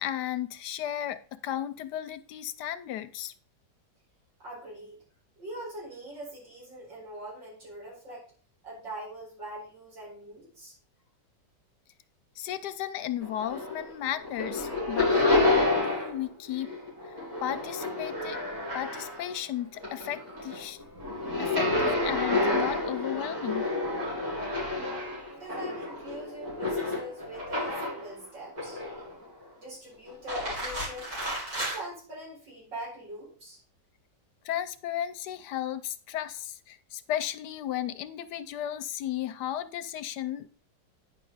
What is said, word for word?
and share accountability standards. Agreed. We also need a citizen involvement to reflect a diverse values and needs. Citizen involvement matters, but how do we keep participating, participation effective, effective and not overwhelming? Design inclusive processes with uh, simple steps, distributed ownership, and transparent feedback loops. Transparency helps trust, especially when individuals see how decisions